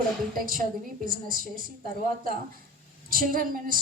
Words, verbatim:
BTech చదివి business చేసి తర్వాత చిల్డ్రన్ మినిస్ట్రీ